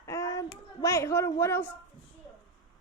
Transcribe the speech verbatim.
And wait, hold on. What else?